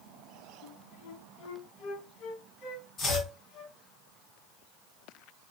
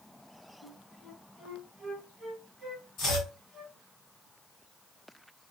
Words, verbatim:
(no speech)